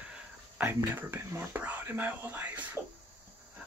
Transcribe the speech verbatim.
I've never been more proud in my whole life.